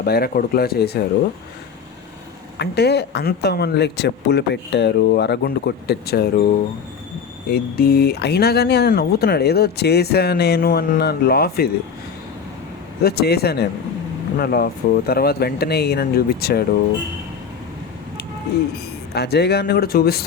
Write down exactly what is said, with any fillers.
బైరా కొడుకులా చేశారు. అంటే అంత మన లైక్ చెప్పులు పెట్టారు, అరగుండు కొట్టించారు, ఇది అయినా కానీ ఆయన నవ్వుతున్నాడు. ఏదో చేశా నేను అన్న లాఫ్, ఇది ఏదో చేశా నేను అన్న లాఫ్. తర్వాత వెంటనే ఈయనని చూపించాడు, ఈ అజయ్ గారిని కూడా చూపిస్తూ